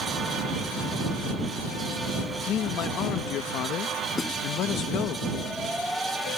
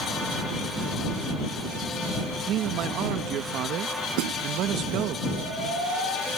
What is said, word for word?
Lean on my arm, dear father, and let us go.